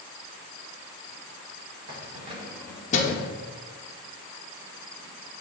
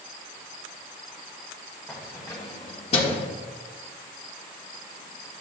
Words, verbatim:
(no speech)